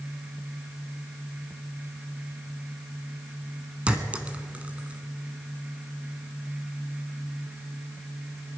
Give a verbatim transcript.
(no speech)